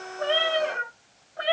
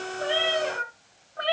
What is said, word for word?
(no speech)